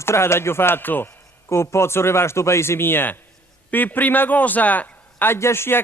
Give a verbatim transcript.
strada gli ho fatto, che pozzo arrivare a sto paese mia. Per prima cosa, agli